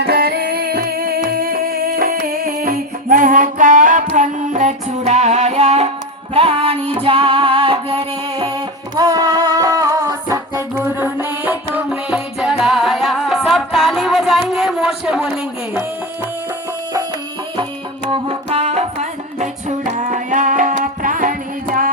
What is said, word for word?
मोह का फंद छुड़ाया प्राणी जागरे, ओ सतगुरु ने तुम्हें जगाया। सब ताली बजाएंगे, मोह से बोलेंगे। मोह का फंद छुड़ाया प्राणी जागरे।